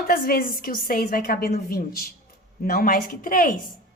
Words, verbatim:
Quantas vezes que o seis vai caber no vinte? Não mais que três.